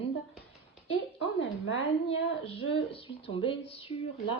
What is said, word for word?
Et en Allemagne, je suis tombée sur la